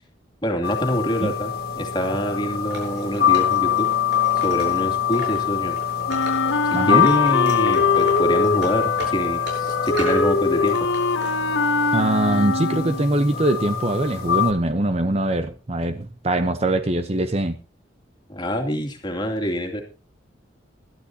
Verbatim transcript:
Bueno, no tan aburrido, la verdad. Estaba viendo unos videos en YouTube sobre unos quiz de sueños. Si quiere, pues podríamos jugar si, si tiene algo pues, de tiempo. Ah, sí, creo que tengo algo de tiempo. Hágale, juguemos me uno, me uno a ver, a ver, para demostrarle que yo sí le sé. Ay, mi madre, viene.